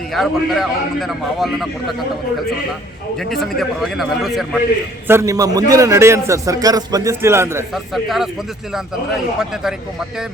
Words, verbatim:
ಯಾರು ಬರ್ತಾರೆ ಅವ್ರ ಮುಂದೆ ನಮ್ಮ ಅಹವಾಲನ್ನ ಕೊಡ್ತಕ್ಕಂಥ ಒಂದು ಕೆಲಸವನ್ನ ಜಂಟಿ ಸಮಿತಿಯ ಪರವಾಗಿ ನಾವೆಲ್ಲರೂ ಸೇರ್ ಮಾಡ್ತೀವಿ ಸರ್. ನಿಮ್ಮ ಮುಂದಿನ ನಡೆ ಏನು ಸರ್? ಸರ್ಕಾರ ಸ್ಪಂದಿಸಲಿಲ್ಲ ಅಂದ್ರೆ ಸರ್ ಸರ್ಕಾರ ಸ್ಪಂದಿಸಲಿಲ್ಲ ಅಂತಂದ್ರೆ ಇಪ್ಪತ್ತನೇ ತಾರೀಕು ಮತ್ತೆ